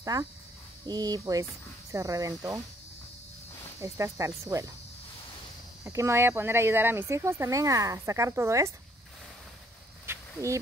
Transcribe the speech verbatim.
está y pues se reventó. Está hasta el suelo. Aquí me voy a poner a ayudar a mis hijos también a sacar todo esto. Y